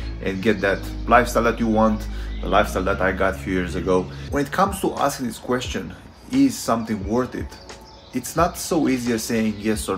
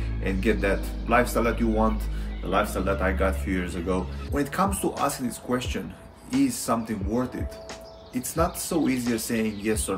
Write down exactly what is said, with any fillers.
and get that lifestyle that you want, the lifestyle that I got a few years ago. When it comes to asking this question, is something worth it? It's not so easy as saying yes or